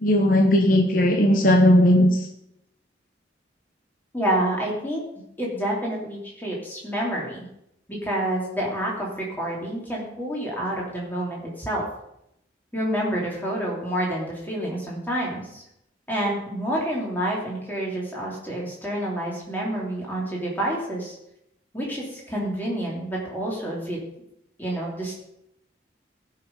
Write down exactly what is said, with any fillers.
human behavior in subtle ways. Yeah, I think it definitely shapes memory because the act of recording can pull you out of the moment itself. You remember the photo more than the feeling sometimes. And modern life encourages us to externalize memory onto devices, which is convenient but also a bit, you know, dis-